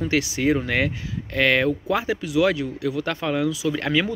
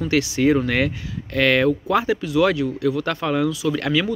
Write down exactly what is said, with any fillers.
aconteceram, né? É, o quarto episódio eu vou estar falando sobre a minha mudança.